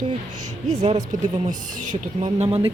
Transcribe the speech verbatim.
І зараз подивимось, що тут на маникюр.